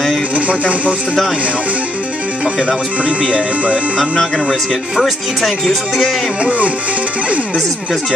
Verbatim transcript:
I look like I'm close to dying now. Okay, that was pretty B A, but I'm not gonna risk it. First E-Tank use of the game! Woo! This is because